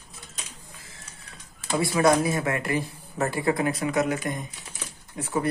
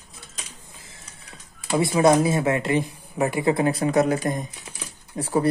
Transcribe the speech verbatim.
अब इसमें डालनी है बैटरी। बैटरी का कनेक्शन कर लेते हैं इसको भी।